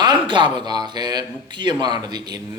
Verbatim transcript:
நான்காவதாக முக்கியமானது என்ன?